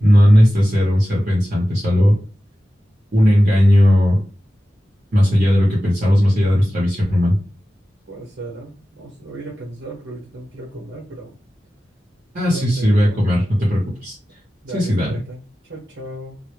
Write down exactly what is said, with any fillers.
No necesitas ser un ser pensante, solo un engaño más allá de lo que pensamos, más allá de nuestra visión humana. Puede ser, ¿no? Vamos a ir a pensar, pero ahorita tengo que ir a comer, pero... Ah, sí, sí, voy a comer, no te preocupes. Sí, sí, dale. Chao, chao.